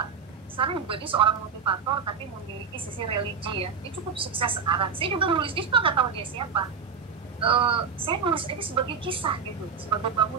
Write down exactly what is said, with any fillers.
Sarah juga dia seorang motivator tapi memiliki sisi religi ya. Dia cukup sukses sekarang. Saya juga nulis, dia juga nggak tahu dia siapa. Uh, saya nulis ini sebagai kisah gitu, sebagai bangun